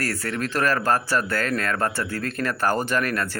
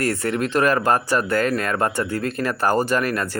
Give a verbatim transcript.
এর ভিতরে আর বাচ্চা দেয় না, আর বাচ্চা দিবে কিনা তাও জানি না।